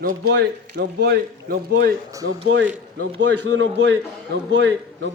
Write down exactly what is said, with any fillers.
নব্বই নব্বই নব্বই নব্বই নব্বই শুধু নব্বই নব্বই নব্বই